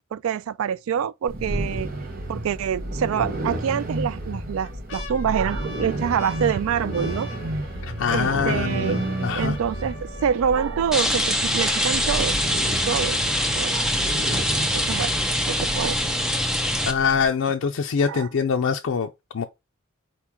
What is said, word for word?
porque desapareció, porque, porque se roba. Aquí antes las, las, las, las tumbas eran hechas a base de mármol, ¿no? Ah, este, entonces se roban todo, se le quitan todo, todo. Ah, no, entonces sí ya te entiendo más como, como